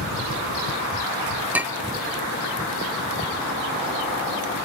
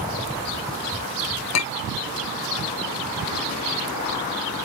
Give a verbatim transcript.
(no speech)